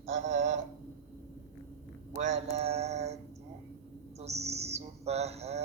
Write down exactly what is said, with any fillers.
ولا تؤتوا السفهاء